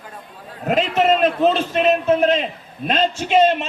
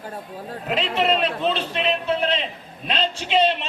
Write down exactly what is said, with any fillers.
ರೈತರನ್ನು ಕೂಡಿಸ್ತೀರಿ ಅಂತಂದ್ರೆ ನಾಚಿಕೆ